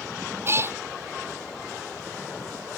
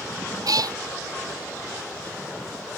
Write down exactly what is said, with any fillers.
(no speech)